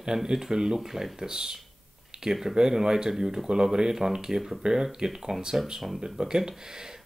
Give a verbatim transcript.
and it will look like this. Kprepare invited you to collaborate on Kprepare Git concepts on Bitbucket.